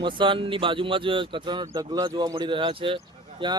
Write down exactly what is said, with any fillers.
સ્મશાનની બાજુમાં જ કચરાના ઢગલા જોવા મળી રહ્યા છે. ત્યાં